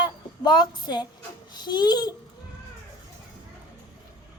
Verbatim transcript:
box. He